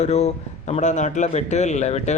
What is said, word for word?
ഒരു നമ്മുടെ നാട്ടിലെ വെട്ടുകല്ലില്ലേ വെട്ടുകല്ല്